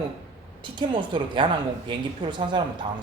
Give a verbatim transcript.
티켓몬스터로 대한항공 비행기표를 산 사람은 다